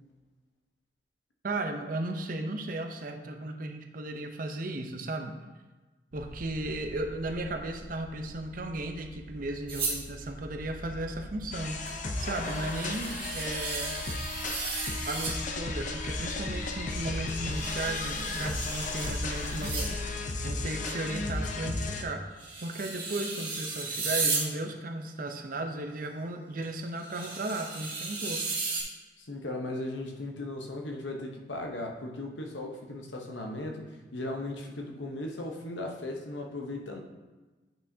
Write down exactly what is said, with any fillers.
Cara, eu não sei, não sei ao certo como que a gente poderia fazer isso, sabe? Porque eu, na minha cabeça eu estava pensando que alguém da equipe mesmo de organização poderia fazer essa função, sabe? Não é nem é, a noite toda, porque principalmente nos momentos iniciais de distração que eles não vão ter que se orientar para onde ficar. Porque depois, quando o pessoal chegar, eles vão ver os carros estacionados, eles já vão direcionar o carro para lá, como a gente tentou. Sim, cara, mas a gente tem que ter noção que a gente vai ter que pagar, porque o pessoal que fica no estacionamento geralmente fica do começo ao fim da festa e não aproveita